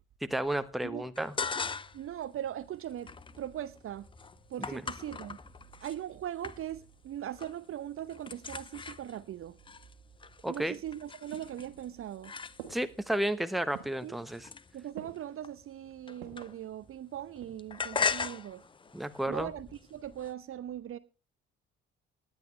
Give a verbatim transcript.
Si te hago una pregunta, No, pero escúchame, propuesta, por si dime. te sirve. Hay un juego que es mm, hacernos preguntas de contestar así súper rápido. Ok, No sé si es más o menos lo que habías pensado. sí, está bien que sea rápido ¿Sí? entonces. Que hacemos preguntas así medio ping pong y contestamos los dos. ¿De No acuerdo? garantizo que pueda ser muy breve.